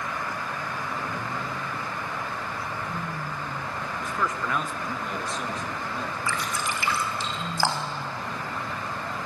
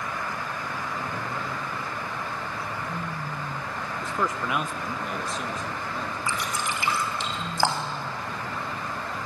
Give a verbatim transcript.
His first pronouncement made as soon as he connected.